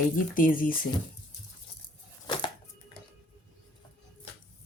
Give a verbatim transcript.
जी तेज़ी से।